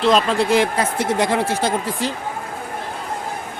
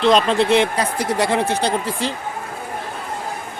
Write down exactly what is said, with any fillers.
একটু আপনাদেরকে কাছ থেকে দেখানোর চেষ্টা করতেছি।